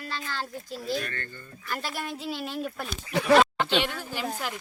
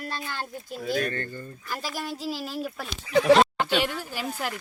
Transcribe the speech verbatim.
అందంగా అనిపించింది. అంతగా మించి నేనేం చెప్పలేదు. పేరు లెంసారి.